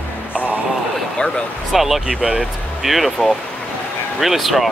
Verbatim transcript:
Oh. It's like a barbell. It's not lucky, but it's beautiful. Really strong.